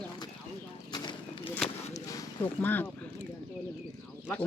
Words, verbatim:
สุกมาก